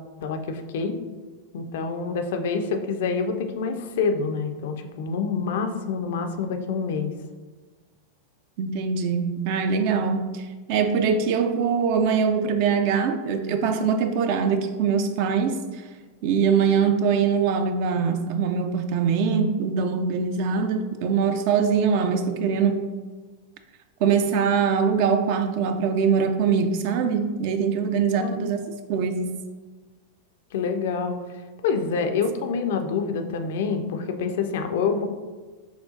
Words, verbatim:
pela que eu fiquei. Então, dessa vez, se eu quiser ir, eu vou ter que ir mais cedo, né? Então, tipo, no máximo, no máximo daqui a um mês. Entendi. Ah, legal. É, por aqui eu vou, amanhã eu vou para B H, eu, eu passo uma temporada aqui com meus pais e amanhã eu tô indo lá levar, arrumar meu apartamento, dar uma organizada. Eu moro sozinha lá, mas tô querendo começar a alugar o quarto lá para alguém morar comigo, sabe? E aí tem que organizar todas essas coisas. Que legal. Pois é, eu tomei na dúvida também, porque pensei assim, ah, ou eu vou